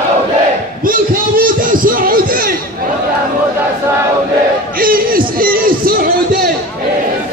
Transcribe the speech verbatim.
بالكامود السعودي.